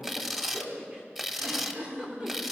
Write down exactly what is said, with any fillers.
(no speech)